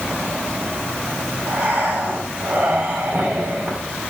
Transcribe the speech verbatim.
(no speech)